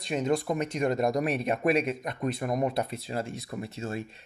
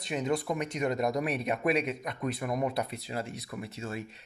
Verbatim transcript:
dello scommettitore della domenica, quelle che, a cui sono molto affezionati gli scommettitori